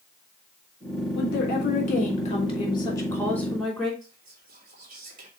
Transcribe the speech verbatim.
Would there ever again come to him such cause for my great